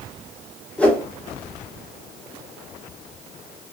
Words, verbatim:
(no speech)